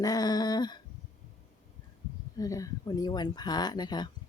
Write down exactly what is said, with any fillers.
นะวันนี้วันพระนะคะ